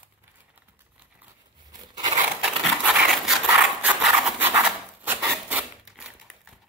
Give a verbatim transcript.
(no speech)